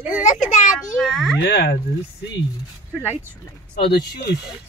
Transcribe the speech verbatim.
Look, Daddy. Yeah, the sea. Should lights, should lights. Oh, the shoes.